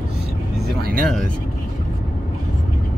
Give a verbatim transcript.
Easy minus.